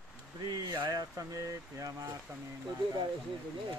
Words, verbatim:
Beri ayat samit, yama samit.